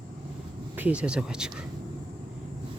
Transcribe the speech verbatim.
피해 젖어가지고.